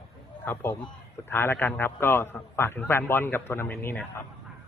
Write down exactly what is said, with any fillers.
ครับผมสุดท้ายแล้วกันครับก็ฝากถึงแฟนบอลกับทัวร์นาเมนต์นี้หน่อยครับ